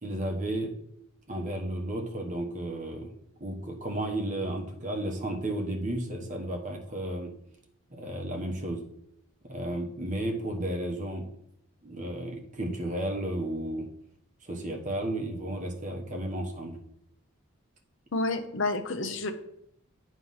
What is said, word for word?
ils avaient envers l'autre, donc, euh, ou que- comment ils, euh, en tout cas, le sentaient au début, ça, ça ne va pas être euh, euh, la même chose. Euh, mais pour des raisons euh, culturelles ou sociétales, ils vont rester quand même ensemble. Oui, bah écoute, je,